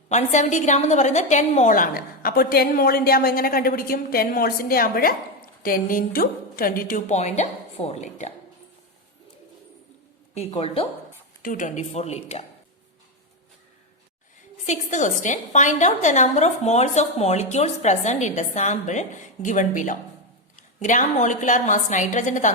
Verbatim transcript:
One seventy gram എന്ന് പറയുന്നത് ten മോൾ ആണ്. അപ്പോൾ ടെൻ മോളിന്റെ ആകുമ്പോൾ എങ്ങനെ കണ്ടുപിടിക്കും? ടെൻ മോൾസിന്റെ ആകുമ്പോൾ ten into twenty two point four litre equal to to twenty four litre. Sixth question, find out the number of moles of molecules present in the sample given below. gram molecular mass nitrogen